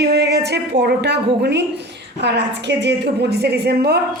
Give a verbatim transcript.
হয়ে গেছে পরোটা ঘুগনি। আর আজকে যেহেতু পঁচিশে ডিসেম্বর